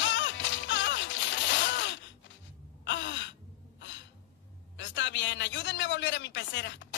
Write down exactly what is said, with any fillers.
Está bien, ayúdenme a volver a mi pecera.